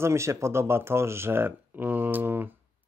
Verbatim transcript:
Bardzo mi się podoba to, że mm,